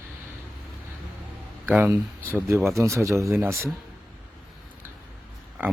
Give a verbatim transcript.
কারণ সর্দি বাতাস যতদিন আছে